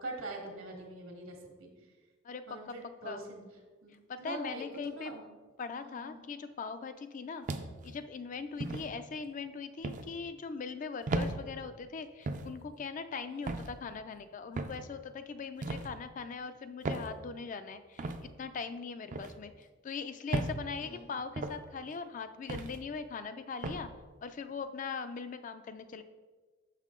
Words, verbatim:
पक्का ट्राई करने वाली हूँ ये वाली रेसिपी। अरे पक्का, पक्का। Hundred percent. पता है हाँ, मैंने मेरे को कहीं तो पे ना पढ़ा था कि ये जो पाव भाजी थी ना, ये जब इन्वेंट हुई थी, ये ऐसे इन्वेंट हुई थी कि जो मिल में वर्कर्स वगैरह होते थे, उनको क्या है ना, टाइम नहीं होता था खाना खाने का, और उनको ऐसे होता था कि भाई मुझे खाना खाना है और फिर मुझे हाथ धोने जाना है, इतना टाइम नहीं है मेरे पास में। तो ये इसलिए ऐसा बनाया गया कि पाव के साथ खा लिया और हाथ भी गंदे नहीं हुए, खाना भी खा लिया, और फिर वो अपना मिल में काम करने चले।